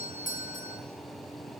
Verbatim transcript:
(no speech)